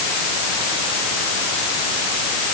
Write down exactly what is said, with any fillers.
(no speech)